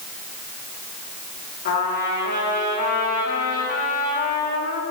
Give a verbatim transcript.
(no speech)